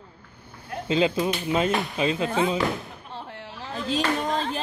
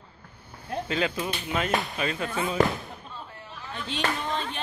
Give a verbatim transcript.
Pilihat tuh naik, kawin satu noy.